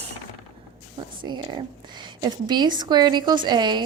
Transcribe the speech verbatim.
let's see here. If b squared equals a,